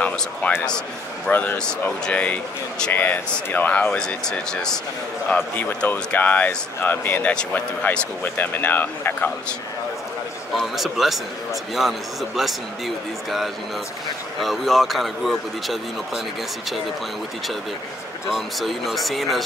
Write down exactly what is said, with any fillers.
Thomas Aquinas brothers, O J, Chance, you know, how is it to just uh, be with those guys, uh, being that you went through high school with them and now at college? Um, it's a blessing, to be honest. It's a blessing to be with these guys, you know. Uh, we all kind of grew up with each other, you know, playing against each other, playing with each other. Um, so, you know, seeing us